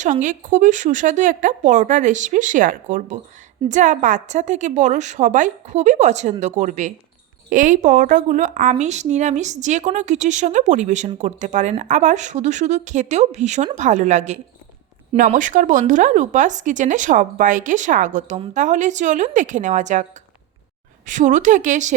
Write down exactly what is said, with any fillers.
সঙ্গে খুবই সুস্বাদু একটা পরোটা রেসিপি শেয়ার করব, যা বাচ্চা থেকে বড় সবাই খুবই পছন্দ করবে। এই পরোটাগুলো আমিষ নিরামিষ যে কোনো কিছুর সঙ্গে পরিবেশন করতে পারেন, আবার শুধু শুধু খেতেও ভীষণ ভালো লাগে। নমস্কার বন্ধুরা, রূপাস কিচেনে সবাইকে স্বাগতম। তাহলে চলুন দেখে নেওয়া যাক। শুরু থেকে